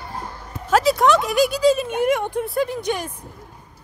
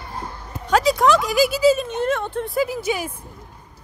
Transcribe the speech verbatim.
Hadi kalk eve gidelim, yürü, otobüse bineceğiz.